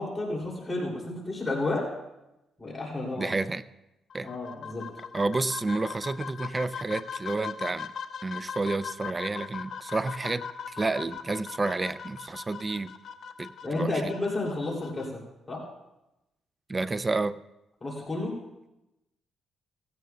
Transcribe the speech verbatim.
الطيب الخاص حلو بس انت تعيش الاجواء وهي احلى دي طبعا. حاجة تانية. فاهم. اه بالظبط. اه بص، الملخصات ممكن تكون حلوة في حاجات اللي هو انت مش فاضي أوي تتفرج عليها، لكن الصراحة في حاجات لا انت لازم تتفرج عليها. الملخصات دي يعني بتبقى انت وحشة اكيد جدا. مثلا خلصت الكاسه صح؟ ده كذا. خلصت كله؟